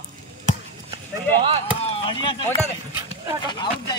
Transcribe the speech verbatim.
हो जा